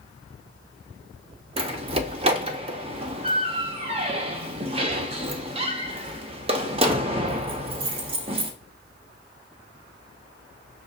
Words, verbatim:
(no speech)